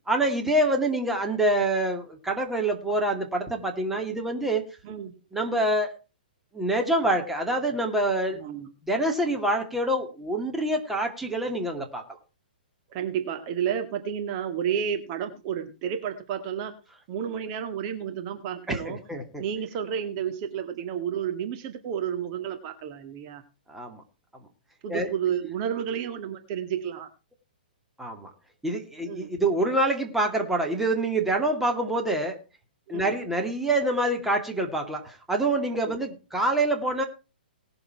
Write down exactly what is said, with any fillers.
ஆனா, இதே வந்து நீங்க அந்த கடற்கரையில போற அந்த படத்த பார்த்தீங்கன்னா, இது வந்து ம். நம்ப நெஜ வாழ்க்கை. அதாவது நம்ப ஆமா. தினசரி வாழ்க்கையோட ஒன்றிய காட்சிகள நீங்க அங்க பார்க்கலாம். கண்டிப்பா. இதுல பார்த்தீங்கன்னா, ஒரே படம் ஒரு திரைப்படத்த பார்த்தோம்னா, மூணு மணி நேரம் ஒரே முகத்த தான் பார்க்குறோம். நீங்க சொல்ற இந்த விஷயத்துல பார்த்தீங்கன்னா, ஒரு ஒரு நிமிஷத்துக்கு ஒரு ஒரு முகங்கள பார்க்கலாம் இல்லையா? ஆமா, ஆமா. புது எ புது உணர்வுகளையும் நம்ம தெரிஞ்சுக்கலாம். ஆமா. இது இ இ ம். இது ஒரு நாளைக்கு பார்க்குற படம். இது நீங்க தினம் பார்க்கும்போது, நெறை ம். நெறைய இந்த மாதிரி காட்சிகள் பார்க்கலாம். அதுவும் நீங்க ம். வந்து காலையில போனா